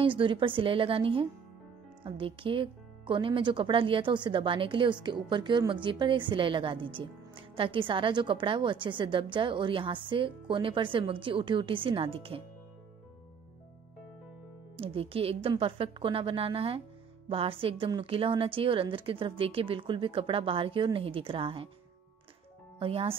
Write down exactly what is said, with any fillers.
इस दूरी पर सिलाई लगानी है। अब देखिए कोने में जो कपड़ा लिया था उसे दबाने के लिए उसके ऊपर की ओर मगजी पर एक सिलाई लगा दीजिए ताकि सारा जो कपड़ा है वो अच्छे से दब जाए और यहाँ से कोने पर से मगजी उठी उठी सी ना दिखे। ये देखिए एकदम परफेक्ट कोना बनाना है, बाहर से एकदम नुकीला होना चाहिए और अंदर की तरफ देखिए बिल्कुल भी कपड़ा बाहर की ओर नहीं दिख रहा है। और यहाँ